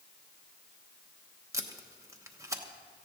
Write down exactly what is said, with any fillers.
(no speech)